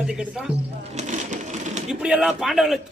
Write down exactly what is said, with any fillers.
இப்படி எல்லாம் பாண்டவர்களை